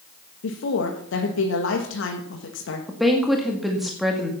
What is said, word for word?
Before, there had been a lifetime of experiment. A banquet had been spread in